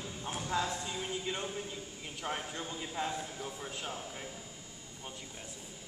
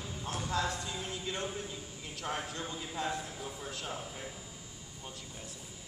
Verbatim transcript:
I'm gonna pass to you when you get open. You, you can try and dribble, get past him, and go for a shot, okay? Why don't you pass it?